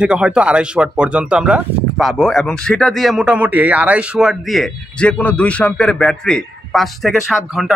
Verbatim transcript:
থেকে হয়তো আড়াইশো ওয়াট পর্যন্ত আমরা পাবো, এবং সেটা দিয়ে মোটামুটি এই আড়াইশো ওয়াট দিয়ে যে কোনো দুইশো অ্যাম্পিয়ার ব্যাটারি পাঁচ থেকে সাত ঘন্টা